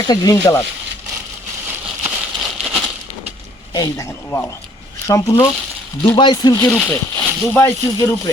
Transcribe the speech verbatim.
একটা green colour, এই দেখেন ওয়াও, সম্পূর্ণ দুবাই সিল্কের উপরে, দুবাই সিল্কের উপরে